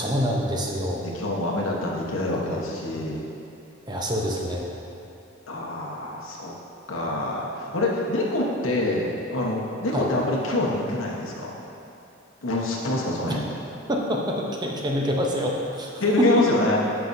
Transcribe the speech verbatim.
そうなんですよ。で、今日も雨だったんで行けないわけですし。いや、そうですね。ああ、そっか。あれ、猫って、あの、猫ってあんまり今日は抜けないんですか？もう知ってますか、それ。毛抜けますよ。毛抜けますよね。